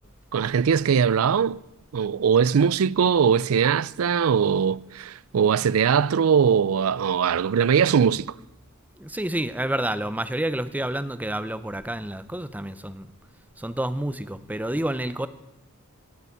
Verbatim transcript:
con argentinos que haya hablado, o, o es músico, o es cineasta, o, o hace teatro, o, o algo, pero la mayoría son músicos. Sí, sí, es verdad. La mayoría de los que estoy hablando que hablo por acá en las cosas también son, son todos músicos. Pero digo, en el colegio